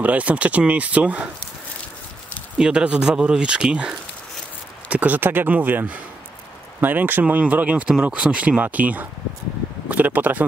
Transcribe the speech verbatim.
Dobra, jestem w trzecim miejscu i od razu dwa borowiczki. Tylko że tak jak mówię, największym moim wrogiem w tym roku są ślimaki, które potrafią